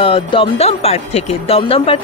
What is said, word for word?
Dumdum park থেকে। Dumdum park